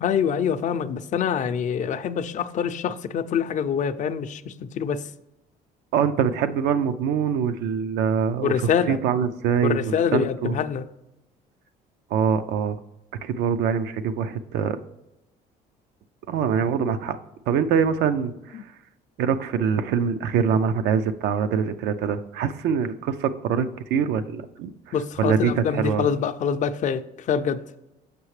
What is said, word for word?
ايوه ايوه فاهمك، بس انا يعني بحب أش- اختار الشخص كده بكل حاجه جواه، فاهم؟ مش مش تمثيله بس. اه انت بتحب بقى المضمون وال... وشخصيته والرساله، عاملة ازاي والرساله اللي بيقدمها ورسالته. لنا. اه اه اكيد برضه يعني مش هجيب واحد. اه يعني برضه معاك حق. طب انت ايه مثلا، ايه رايك في الفيلم الاخير اللي عمل احمد عز بتاع ولاد رزق تلاتة ده؟ حاسس ان القصه اتكررت كتير ولا بص ولا خلاص، دي كانت الافلام دي خلاص حلوه؟ بقى، خلاص بقى، كفايه كفايه بجد.